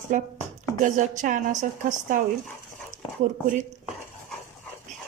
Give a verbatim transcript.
आपलं गजक छान असं खस्ता होईल, कुरकुरीत.